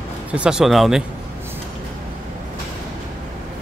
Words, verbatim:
Sensacional, né?